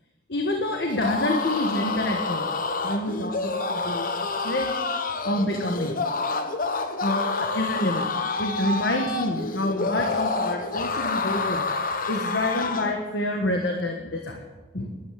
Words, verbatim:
Even though it doesn't feel gender at first when we talk about the threat of becoming uh, irrelevant. It reminds me how much of our sense of behavior is driven by fear rather than desire.